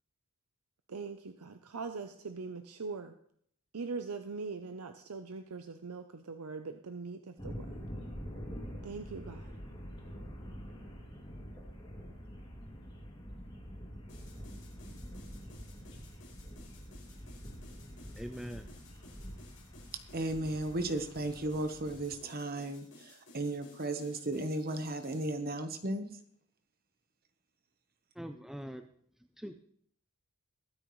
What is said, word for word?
Thank you, God. Cause us to be mature, eaters of meat and not still drinkers of milk of the word, but the meat of the word. Thank you, God. Amen. Amen. We just thank you, Lord, for this time in your presence. Did anyone have any announcements? I have uh, two